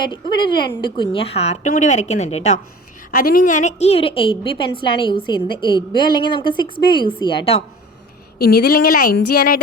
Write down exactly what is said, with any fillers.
ഇവിടെ രണ്ട് കുഞ്ഞ് ഹാർട്ടും കൂടി വരയ്ക്കുന്നുണ്ട് കേട്ടോ. അതിന് ഞാൻ ഈ ഒരു എയ്റ്റ് ബി പെൻസിലാണ് യൂസ് ചെയ്യുന്നത്. എയ്റ്റ് ബിയോ അല്ലെങ്കിൽ നമുക്ക് സിക്സ് ബിയോ യൂസ് ചെയ്യാം കേട്ടോ. ഇനി ഇതില്ലെങ്കിൽ ലൈൻ ചെയ്യാനായിട്ട്